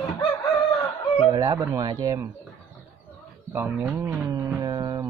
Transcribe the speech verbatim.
thì lá bên ngoài cho em. Còn những